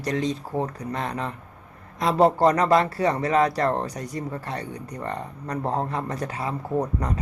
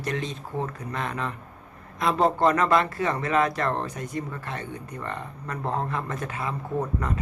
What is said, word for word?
จะรีดโค้ดขึ้นมาเนาะอ่าบอกก่อนนะบางเครื่องเวลาเจ้าใส่ซิมกับค่ายอื่นที่ว่ามันบอกห้องฮับมันจะถามโค้ดเนาะ